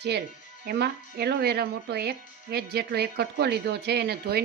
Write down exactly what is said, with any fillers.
jail, એમાં aloe vera મોટો એક વેચ જેટલો એક કટકો લીધો છે, એને ધોઈ